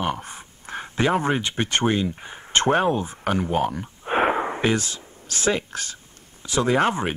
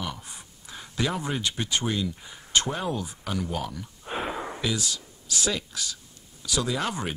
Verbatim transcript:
half. The average between twelve and one is six. So the average